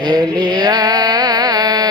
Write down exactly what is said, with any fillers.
लिए